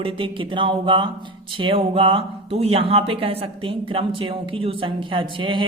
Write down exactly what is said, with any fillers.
जोड़ते कितना होगा, छह होगा। तो यहाँ पे कह सकते हैं क्रम छहों की जो संख्या छह है